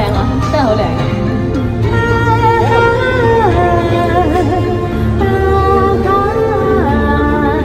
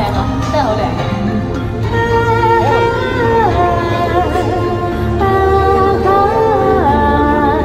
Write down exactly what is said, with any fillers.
漂亮。